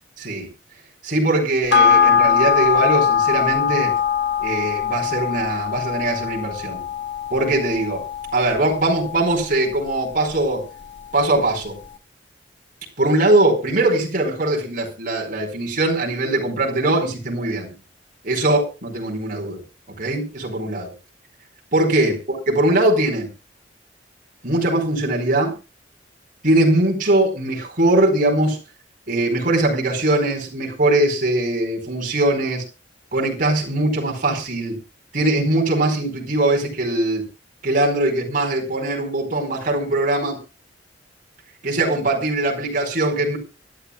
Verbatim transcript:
Sí, sí, porque en realidad te digo algo, sinceramente, eh, va a ser una, vas a tener que hacer una inversión. ¿Por qué te digo? A ver, va- vamos, vamos eh, como paso, paso a paso. Por un lado, primero que hiciste la mejor defi- la, la- la definición a nivel de comprártelo, hiciste muy bien. Eso no tengo ninguna duda, ¿ok? Eso por un lado. ¿Por qué? Porque por un lado tiene mucha más funcionalidad, tiene mucho mejor, digamos, eh, mejores aplicaciones, mejores eh, funciones, conectás mucho más fácil, tiene, es mucho más intuitivo a veces que el, que el Android, que es más de poner un botón, bajar un programa, que sea compatible la aplicación, que